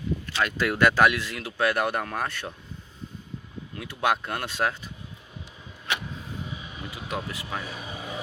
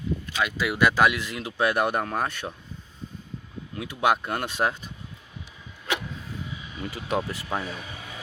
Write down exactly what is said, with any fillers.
Aí tem o detalhezinho do pedal da marcha, ó. Muito bacana, certo? Muito top esse painel.